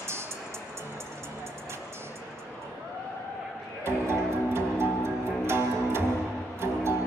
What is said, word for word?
(no speech)